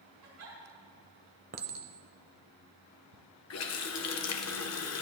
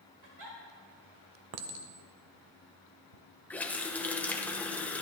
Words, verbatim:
(no speech)